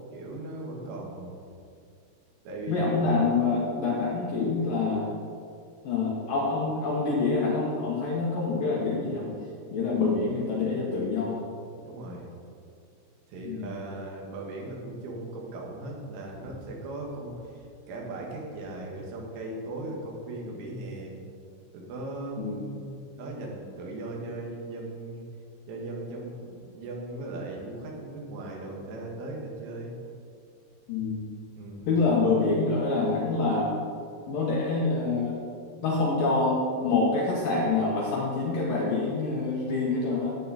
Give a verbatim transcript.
kiểu, nó vẫn còn. Tại Mấy vì ổng làm mà làm ảnh kiểu là ờ, ông ông ông đi vẽ ảnh, ông ông thấy nó có một cái đặc điểm gì không? Nghĩa là bờ biển người ta để cho tự do. đúng rồi, thì là bờ biển là khu chung công cộng hết, là nó sẽ có không cả bãi cát dài, rồi xong cây cối, rồi công viên, rồi vỉa hè, rồi có Ừ. đó dành tự do cho dân cho dân trong dân với lại du khách nước ngoài rồi người ta tới người ta chơi. Ừ. Ừ. Tức là bờ biển ở Đà Nẵng là nó để ờ, nó không cho một cái khách sạn nào mà xâm chiếm cái bãi biển ờ, riêng hết trơn á.